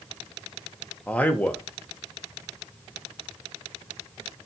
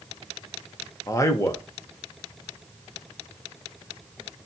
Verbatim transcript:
Iowa.